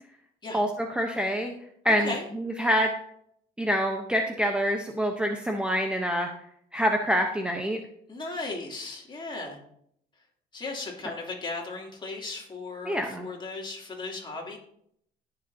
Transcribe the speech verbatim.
Yeah. also crochet, and Okay. we've had, you know, get-togethers. We'll drink some wine and, uh, have a crafty night. Nice. Yeah. So, yeah, so kind of a gathering place for Yeah. for those for those hobby.